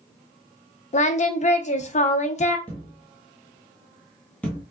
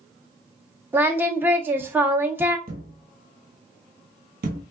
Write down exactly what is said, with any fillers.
London Bridge is falling down.